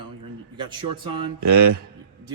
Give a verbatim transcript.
know, you're in, you got shorts on. Yeah.